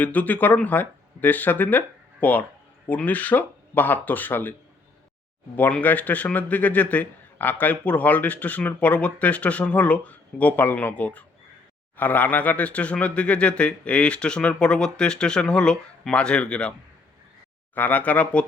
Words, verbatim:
বিদ্যুতীকরণ হয় দেশ স্বাধীনের পর উনিশশো বাহাত্তর সালে। বনগাঁ স্টেশনের দিকে যেতে আকাইপুর হল্ট স্টেশনের পরবর্তী স্টেশন হলো গোপালনগর। আর রানাঘাট স্টেশনের দিকে যেতে এই স্টেশনের পরবর্তী স্টেশন হলো মাঝের গ্রাম। কারা কারা